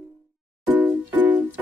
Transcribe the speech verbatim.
(no speech)